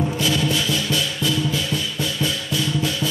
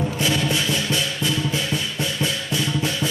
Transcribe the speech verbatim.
(no speech)